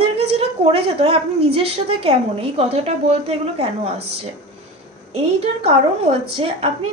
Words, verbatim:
যেটা করে যেতে হয়, আপনি নিজের সাথে কেমন, এই কথাটা বলতে এগুলো কেন আসছে? এইটার কারণ হচ্ছে আপনি